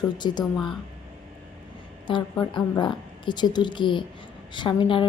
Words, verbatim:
সজ্জিত মা। তারপর আমরা কিছু দূর গিয়ে স্বামীনারায়ণ